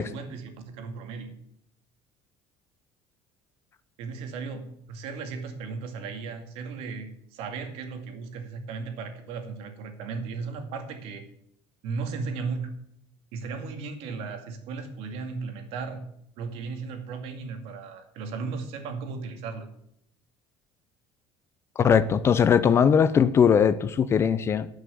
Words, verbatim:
fuentes y para sacar un promedio. Es necesario hacerle ciertas preguntas a la I A, hacerle saber qué es lo que buscas exactamente para que pueda funcionar correctamente. Y esa es una parte que no se enseña mucho. Y estaría muy bien que las escuelas pudieran implementar lo que viene siendo el Prompt Engineer para que los alumnos sepan cómo utilizarlo. Correcto. Entonces, retomando la estructura de tu sugerencia,